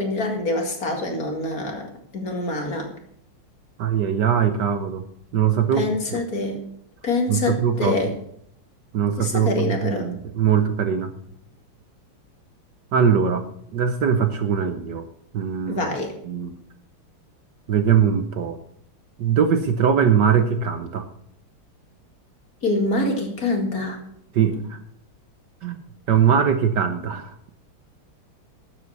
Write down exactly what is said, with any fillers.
devastato e non, non umana. Ai ai ai, cavolo. Non lo sapevo proprio. Pensate, Non lo sapevo pensate, proprio. Non lo questa è sapevo carina però. assolutamente. Molto carina. Allora, adesso te ne faccio una io. Vai. Mm, vediamo un po'. Dove si trova il mare che canta? Il mare che canta. Sì, è un mare che canta.